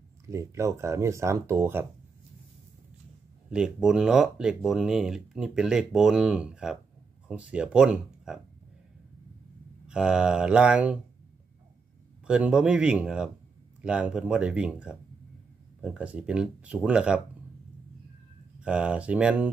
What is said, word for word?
เลขเล่าขามีสามตัวครับเลขบนเนาะเลขบนนี่นี่เป็นเลขบนครับของเสียพ้นครับขาล่างเพิ่นบ่ไม่วิ่งนะครับล่างเพิ่นบ่ได้วิ่งครับเพิ่นก็สิเป็นศูนย์แหละครับขาซีเมนต์